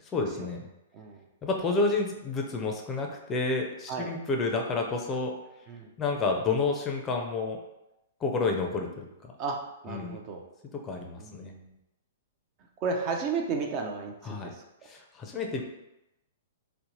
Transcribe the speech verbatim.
そうですね。うん。やっぱ登場人物も少なくて、シはい。ンプルだからこそ、うん。なんかどの瞬間も心に残るというか、あ、なるほうん、ど。そういうとこありますね。うん。これ初めて見たのはいつはい。ですか？初めて